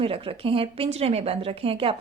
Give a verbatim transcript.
में रख रखे हैं, पिंजरे में बंद रखे हैं कि आप